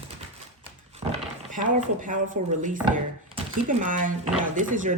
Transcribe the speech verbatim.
Powerful, powerful release here. Keep in mind, you know, this is your